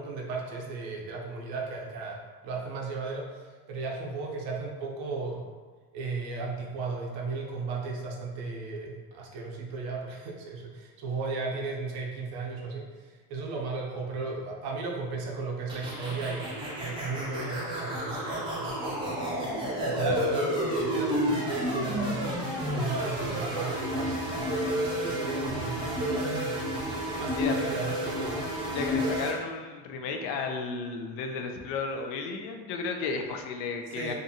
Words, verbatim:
montón de parches de, de la comunidad que, que lo hace más llevadero, pero ya es un juego que se hace un poco eh, anticuado y también el combate es bastante asquerosito ya, su juego ya tiene, no sé, quince años o así. Eso es lo malo del juego, pero a mí lo compensa con lo que es la historia y... Hostia, ya que le sacaron un remake al desde el Scroll Oblivion, yo creo que es posible que... Sí.